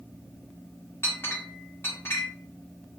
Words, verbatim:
(no speech)